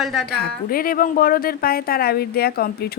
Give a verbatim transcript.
ঠাকুরের এবং বড়দের পায়ে তার আবির দেয়া কমপ্লিট।